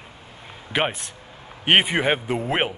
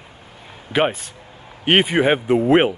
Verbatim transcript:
Guys, if you have the will